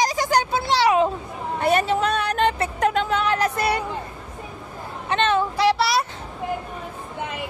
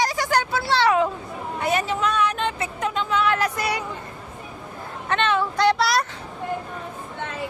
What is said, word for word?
Sa cellphone mo. Ayan yung mga ano, picture ng mga lasing. Ano, kaya pa?